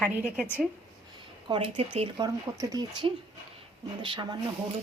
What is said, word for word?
ছাড়িয়ে রেখেছি। কড়াইতে তেল গরম করতে দিয়েছি, আমাদের সামান্য হলুদ